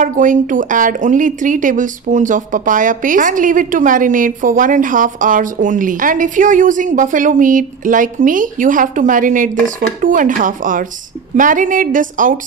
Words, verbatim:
are going to add only three tablespoons of papaya paste and leave it to marinate for one and a half hours only. And if you're using buffalo meat like me, you have to marinate this for two and a half hours. Marinate this outside